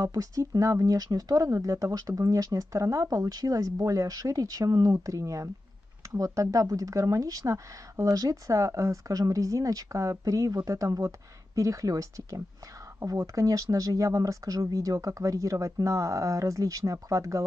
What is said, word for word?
опустить на внешнюю сторону, для того, чтобы внешняя сторона получилась более шире, чем внутренняя. Вот тогда будет гармонично ложиться, скажем, резиночка при вот этом вот перехлестике. Вот, конечно же, я вам расскажу в видео, как варьировать на различный обхват головы.